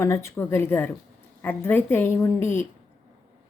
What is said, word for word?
కొనర్చుకోగలిగారు. అద్వైత అయి ఉండి